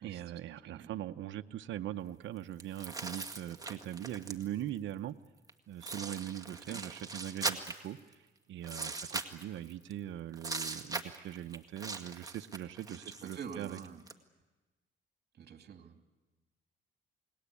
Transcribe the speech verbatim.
et heu et à la fin, ben, on jette tout ça et moi, dans mon cas, bah, je viens avec une liste, heu, préétablie avec des menus idéalement, heu, selon les menus volontaires, j'achète les ingrédients qu'il faut et heu, ça contribue à éviter, heu, le le gaspillage alimentaire. Je je sais ce que j'achète, je sais ce Tout que à je fait, ouais, fais ouais, avec. ouais. Tout à fait, ouais.